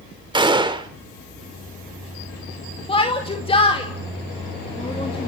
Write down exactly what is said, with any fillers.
Why won't you die?